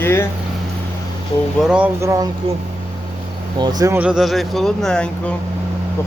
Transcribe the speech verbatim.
І повбирав зранку. О, цим уже навіть і холодненько.